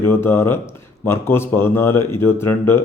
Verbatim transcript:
ഇരുപത്തി ആറ്, മർക്കോസ് പതിനാല് ഇരുപത്തിരണ്ട്